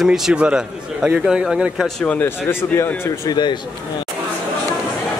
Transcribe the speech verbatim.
To meet you, brother. You're gonna, I'm gonna catch you on this. This will be out in two or three days.